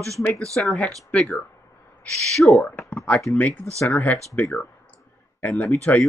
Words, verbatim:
just make the center hex bigger. Sure, I can make the center hex bigger. And let me tell you,